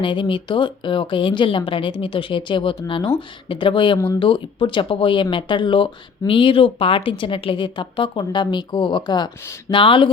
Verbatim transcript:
అనేది మీతో ఒక ఏంజల్ నెంబర్ అనేది మీతో షేర్ చేయబోతున్నాను. నిద్రపోయే ముందు ఇప్పుడు చెప్పబోయే మెథడ్లో మీరు పాటించినట్లయితే తప్పకుండా మీకు ఒక నాలుగు